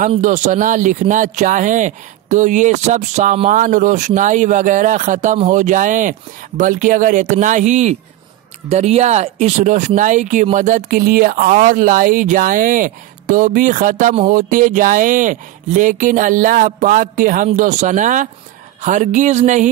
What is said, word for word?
हम्द व सना लिखना चाहें तो ये सब सामान रोशनाई वगैरह ख़त्म हो जाएं, बल्कि अगर इतना ही दरिया इस रोशनाई की मदद के लिए और लाई जाएं तो भी ख़त्म होते जाएं, लेकिन अल्लाह पाक के हम्द व सना हरगिज़ नहीं